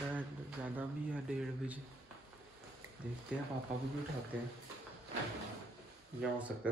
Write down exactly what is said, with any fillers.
शायद ज़्यादा भी है, डेढ़ बजे। देखते हैं, पापा को भी उठाते हैं, या हो सकता है